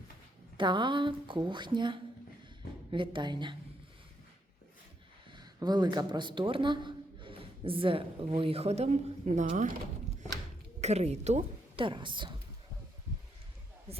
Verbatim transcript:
та кухня-вітальня. Велика просторна з виходом на криту терасу.